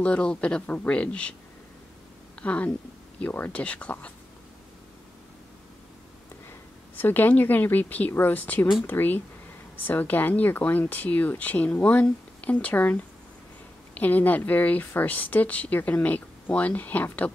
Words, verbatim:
a little bit of a ridge on your dishcloth. So again, you're going to repeat rows two and three. So again, you're going to chain one and turn, and in that very first stitch, you're going to make one half double